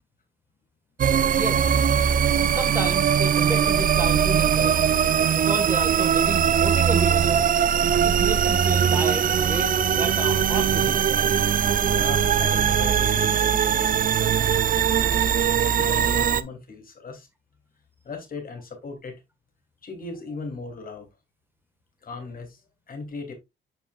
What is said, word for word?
Yes, sometimes they forget to look down to themselves because they are so busy promoting a business. It makes them feel tired in ways that are hard to woman feels rest, rested and supported, she gives even more love, calmness, and creative